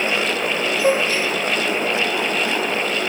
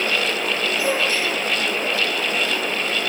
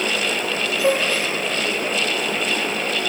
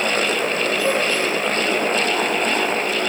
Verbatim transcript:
(no speech)